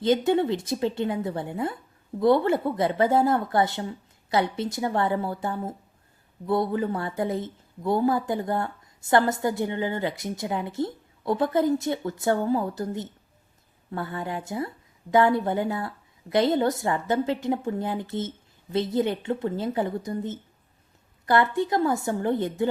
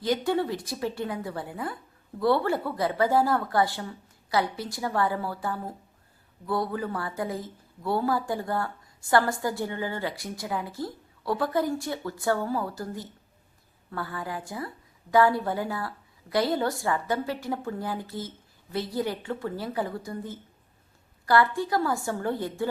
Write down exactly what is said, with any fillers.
ఎద్దును విడిచిపెట్టినందువలన గోవులకు గర్భధాన అవకాశం కల్పించిన వారమవుతాము. గోవులు మాతలై గోమాతలుగా సమస్త జనులను రక్షించడానికి ఉపకరించే ఉత్సవం అవుతుంది. మహారాజా, దాని వలన గయలో శ్రాద్ధం పెట్టిన పుణ్యానికి వెయ్యి రెట్లు పుణ్యం కలుగుతుంది. కార్తీక మాసంలో ఎద్దుల